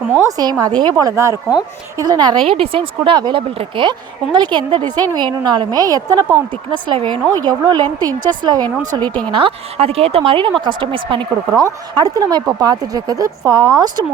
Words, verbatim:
Same அதே போல் தான் இருக்கும். இதில் நிறைய டிசைன்ஸ் கூட அவைலபிள் இருக்குது. உங்களுக்கு எந்த டிசைன் வேணும்னாலுமே எத்தனை பவுண்ட் திக்னஸில் வேணும், எவ்வளோ லென்த் இன்ச்சஸில் வேணும்னு சொல்லிட்டிங்கன்னா அதுக்கேற்ற மாதிரி நம்ம கஸ்டமைஸ் பண்ணி கொடுக்குறோம். அடுத்து நம்ம இப்போ பார்த்துட்டு இருக்குது ஃபாஸ்ட்